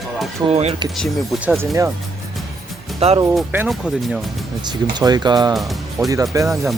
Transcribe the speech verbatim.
보통 이렇게 짐을 못 찾으면 따로 빼놓거든요. 지금 저희가 어디다 빼놨는지 한번